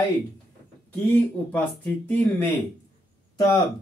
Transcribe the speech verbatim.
की उपस्थिति में तब